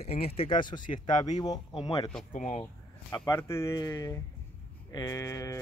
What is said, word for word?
En este caso, si está vivo o muerto, como aparte de... Eh,